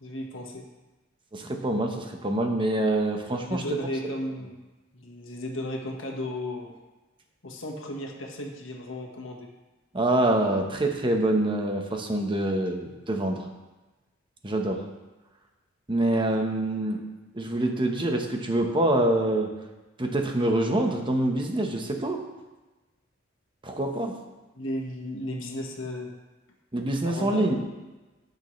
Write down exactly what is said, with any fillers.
Je vais y penser. Ça serait pas mal, ça serait pas mal, mais euh, Je franchement, les je te donnerai conseille. comme, je les donnerai comme cadeau aux cent premières personnes qui viendront commander. Ah, très très bonne euh, façon de, de vendre. J'adore. Mais euh, je voulais te dire, est-ce que tu veux pas euh, peut-être me rejoindre dans mon business? Je sais pas. Pourquoi pas? Les, les business euh, Les business en en ligne.